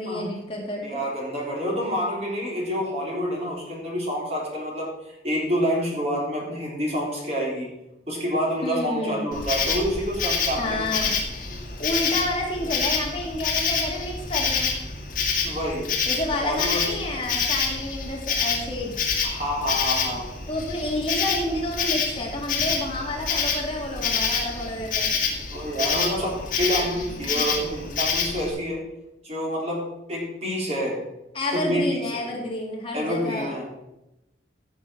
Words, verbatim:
ये हाँ। हिट कर कर। यार गंदा कर दिया, वो तो मानोगे नहीं, ये जो हॉलीवुड है ना उसके अंदर भी सॉन्ग्स आजकल मतलब एक दो लाइन शुरुआत में अपने हिंदी सॉन्ग्स की आएगी, उसके बाद उनका हुँ, सॉन्ग चालू हुँ। होता है, तो वो उसी को स्टंट मारते हैं। हाँ, उल्टा वाला सीन चल रहा है यहाँ पे इंडिया में, तो सारे मिक्स कर रहे हैं। वही। जैसे वाला गाना नहीं है शाइनिंग इन द शेड्स, हाँ, हाँ, हाँ, हाँ। तो उसमें इंग्लिश और हिंदी दोनों मिक्स है, तो हम लोग वहाँ वाला फॉलो कर रहे हैं, वो लोग हमारा वाला फॉलो कर रहे हैं। तो यार मतलब सबके लैंग्वेज तो ऐसी है जो मतलब एक पीस है, कुछ भी नहीं एवरग्रीन है, एवरग्रीन हर एवरग्रीन जगह। है।